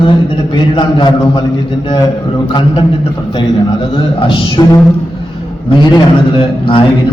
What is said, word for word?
ഇതിന്റെ പേരിടാൻ കാരണവും അല്ലെങ്കിൽ ഇതിന്റെ ഒരു കണ്ടന്റിന്റെ പ്രത്യേകതയാണ്. അതായത് അശ്വനും മീരയാണ് ഇതില് നായകനും